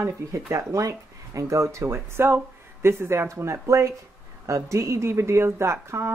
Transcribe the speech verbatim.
if you hit that link and go to it. So this is Antoinette Blake of D E Diva Deals dot com.